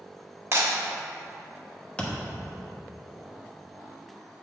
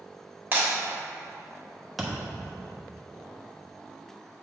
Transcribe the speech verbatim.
(no speech)